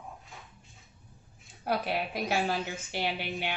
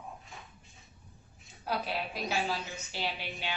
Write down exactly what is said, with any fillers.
Okay, I think I'm understanding now.